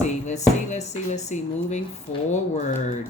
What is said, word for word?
see. Let's see. Let's see. Let's see. Moving forward.